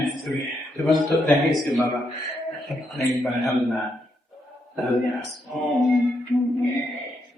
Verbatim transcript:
Diba ito dahil si Mara na yung mahal na Dahil niya.